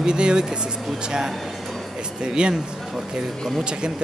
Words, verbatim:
video y que se escucha este, bien, porque con mucha gente